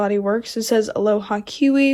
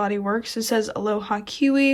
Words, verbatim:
Body Works. It says Aloha Kiwi.